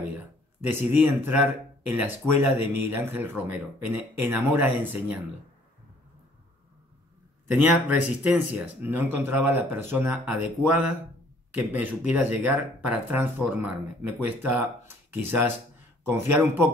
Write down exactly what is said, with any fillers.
vida. Decidí entrar en la escuela de Miguel Ángel Romero, en Enamora Enseñando. Tenía resistencias, no encontraba la persona adecuada que me supiera llegar para transformarme. Me cuesta quizás confiar un poco